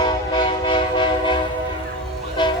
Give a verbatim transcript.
(no speech)